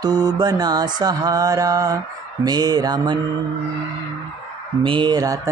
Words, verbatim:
तू बना सहारा मेरा मन मेरा तन।